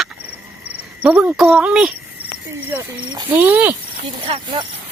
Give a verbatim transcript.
มาบึงกองนี่นี่กินขักเนาะ